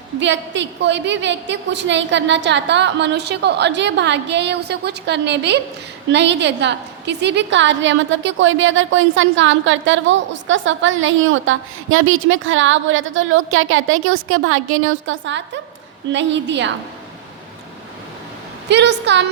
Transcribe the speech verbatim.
व्यक्ति कोई भी व्यक्ति कुछ नहीं करना चाहता मनुष्य को, और जो भाग्य है ये उसे कुछ करने भी नहीं देता। किसी भी कार्य मतलब कि कोई भी अगर कोई इंसान काम करता है और वो उसका सफल नहीं होता या बीच में ख़राब हो जाता तो लोग क्या कहते हैं कि उसके भाग्य ने उसका साथ नहीं दिया। फिर उस काम